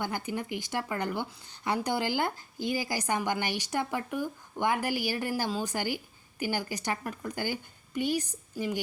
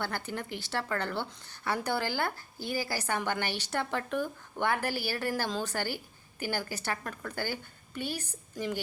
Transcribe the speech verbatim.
ಸಾಂಬಾರನ್ನ ತಿನ್ನೋದಕ್ಕೆ ಇಷ್ಟಪಡಲ್ವೋ ಅಂಥವರೆಲ್ಲ ಹೀರೆಕಾಯಿ ಸಾಂಬಾರನ್ನ ಇಷ್ಟಪಟ್ಟು ವಾರದಲ್ಲಿ ಎರಡರಿಂದ ಮೂರು ಸಾರಿ ತಿನ್ನೋದಕ್ಕೆ ಸ್ಟಾರ್ಟ್ ಮಾಡ್ಕೊಳ್ತಾರೆ. ಪ್ಲೀಸ್ ನಿಮಗೆ